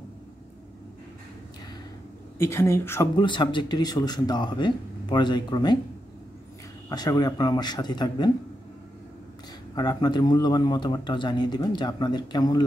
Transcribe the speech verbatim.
এখানে সবগুলো সাবজেক্টেরই সলিউশন দেওয়া হবে পর্যায়ক্রমে। আশা করি আপনারা আমার সাথে থাকবেন আর আপনাদের মূল্যবান মতামতটাও জানিয়ে দিবেন যে আপনাদের কেমন